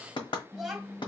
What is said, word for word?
Yeah.